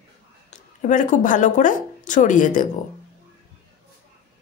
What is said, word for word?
এবারে খুব ভালো করে ছড়িয়ে দেব।